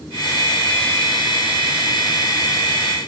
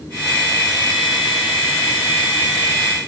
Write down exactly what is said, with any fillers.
(no speech)